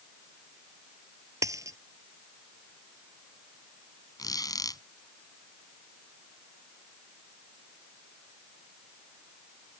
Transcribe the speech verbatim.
(no speech)